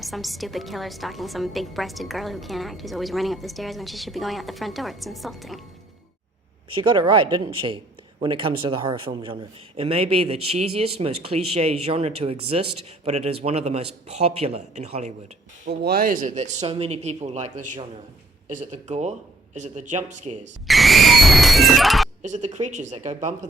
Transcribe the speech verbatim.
Some stupid killer stalking some big-breasted girl who can't act, who's always running up the stairs when she should be going out the front door. It's insulting. She got it right, didn't she? When it comes to the horror film genre. It may be the cheesiest, most cliche genre to exist, but it is one of the most popular in Hollywood. But why is it that so many people like this genre? Is it the gore? Is it the jump scares? Is it the creatures that go bump in